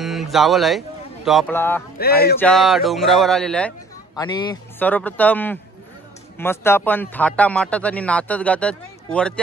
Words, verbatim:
जावल आहे तो आपला आईच्या डोंगरावर आलेला आहे आणि सर्वप्रथम मस्त आपण थाटा माटात आणि नाचत गातात वरती